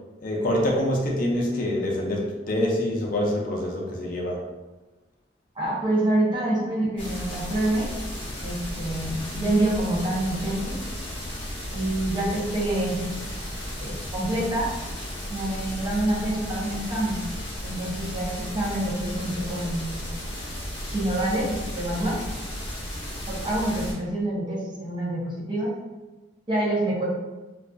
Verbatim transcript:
Eh, ahorita, ¿cómo es que tienes que defender tu tesis o cuál es el proceso que se lleva? Ah, pues ahorita después de que me la apruebe, este, ya envío como tal mi tesis y ya que esté eh, completa, me dan una fecha para un examen. Entonces ya ese examen lo hice si me vale, evaluar. Hago una presentación de mi tesis en una diapositiva. Ya ellos me,